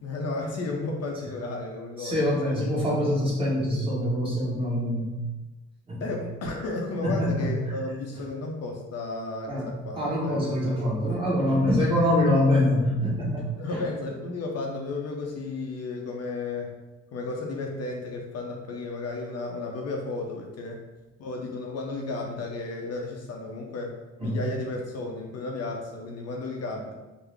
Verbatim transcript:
Eh no, sì, un po' particolare come Sì, cosa. vabbè, si può fa' cosa sospende, si risolve con lo stesso quindi Eh, ma guarda che ho visto che non costa Ah, chissà ah, non quanto, eh, costa chissà quindi quanto. Allora vabbè, se è economico va bene. no, pensa che alcuni lo fanno proprio così eh, come, come cosa divertente, che fanno apparire magari una, una propria foto, perché poi dicono quando ricapita che eh, ci stanno comunque Mh. migliaia di persone in quella piazza, quindi quando ricapita.